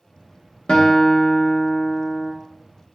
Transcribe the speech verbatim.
(no speech)